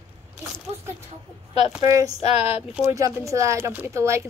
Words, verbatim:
You're supposed to talk. But first, uh, before we jump into that, don't forget to like and